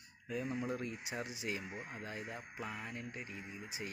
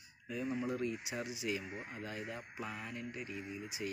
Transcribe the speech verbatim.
അതായത് നമ്മൾ റീചാർജ് ചെയ്യുമ്പോൾ അതായത് ആ പ്ലാനിൻ്റെ രീതിയിൽ ചെയ്യാം.